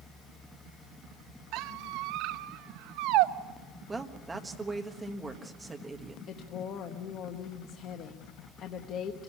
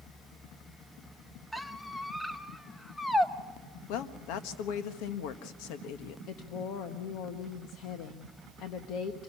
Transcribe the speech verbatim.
Well, that's the way the thing works, said the idiot. It bore a New Orleans heading and a date